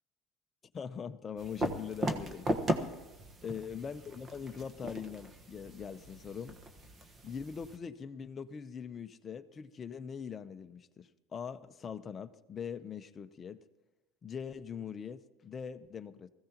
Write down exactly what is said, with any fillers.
Tamam tamam, o şekilde devam edelim. Ee, ben de o zaman inkılap tarihinden gel- gelsin sorum. yirmi dokuz Ekim bin dokuz yüz yirmi üçte Türkiye'de ne ilan edilmiştir? A. Saltanat, B. Meşrutiyet, C. Cumhuriyet, D. Demokrasi.